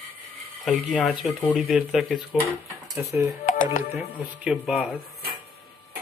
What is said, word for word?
हल्की आंच पे थोड़ी देर तक इसको ऐसे कर लेते हैं। उसके बाद